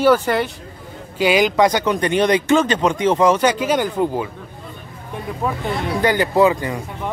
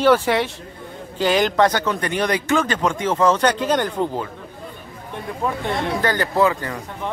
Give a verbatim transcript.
Es que él pasa contenido del Club Deportivo Faja. O sea, ¿qué gana el fútbol? Del deporte. Del deporte.